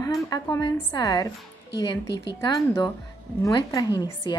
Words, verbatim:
Vamos a comenzar identificando nuestras iniciales.